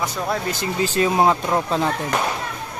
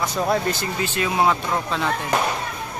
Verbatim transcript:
So okay, busy busy yung mga tropa natin.